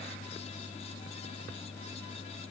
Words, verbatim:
(no speech)